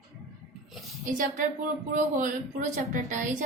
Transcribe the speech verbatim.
এই চ্যাপ্টার পুরো পুরো হোল পুরো চ্যাপ্টারটা এই